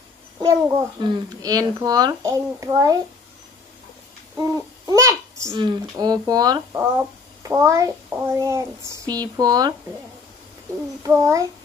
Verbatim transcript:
Mango. Mm. N for? N for nuts. Mm. O for? O for orange. P for? P for